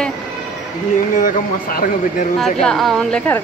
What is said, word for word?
అవునులే కరెక్ట్.